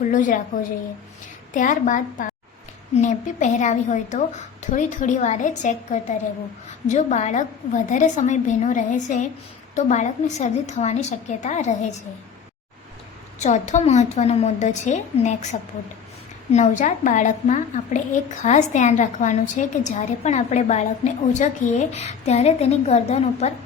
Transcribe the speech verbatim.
ખુલ્લો જ રાખવો જોઈએ. ત્યારબાદ નેપી પહેરાવી હોય તો થોડી થોડી વારે ચેક કરતા રહેવું. જો બાળક વધારે સમય ભીનું રહે છે તો બાળકને શરદી થવાની શક્યતા રહે છે. ચોથો મહત્ત્વનો મુદ્દો છે નેક સપોર્ટ. નવજાત બાળકમાં આપણે એક ખાસ ધ્યાન રાખવાનું છે કે જ્યારે પણ આપણે બાળકને ઉચકીએ ત્યારે તેની ગરદન ઉપર